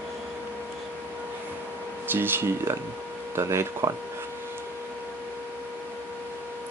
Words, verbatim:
机器人的那一款。